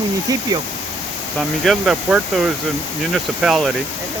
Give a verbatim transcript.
Municipio. San Miguel del Puerto is a municipality.